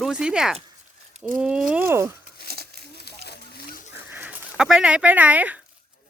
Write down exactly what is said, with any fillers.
ดูสิเนี่ยโอ้เอาไปไหนไปไหน